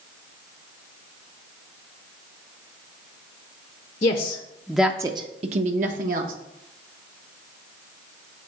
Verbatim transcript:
Yes, that's it. It can be nothing else.